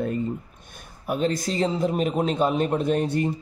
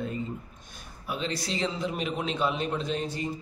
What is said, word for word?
जाएगी। अगर इसी के अंदर मेरे को निकालने पड़ जाए जी